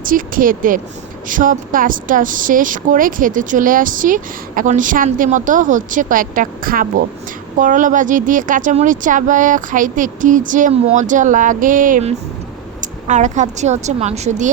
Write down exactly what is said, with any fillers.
খেতে। সব কাজটা শেষ করে খেতে চলে আসছি। এখন শান্তি মতো হচ্ছে কয়েকটা খাবো। করলা ভাজি দিয়ে কাঁচামরিচ চাবায়া খাইতে কী যে মজা লাগে। আর খাচ্ছি হচ্ছে মাংস দিয়ে